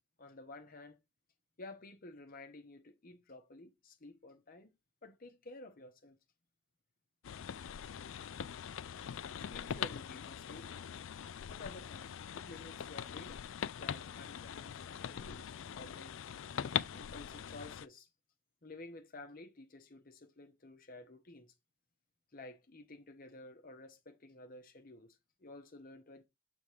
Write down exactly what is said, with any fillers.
On the one hand, you have people reminding you to eat properly, sleep on time, but take care of yourselves. Usually people sleep. On the other hand, it limits your freedom, like unconventional schedules or make impulsive choices. Living with family teaches you discipline through shared routines, like eating together or respecting other schedules. You also learn to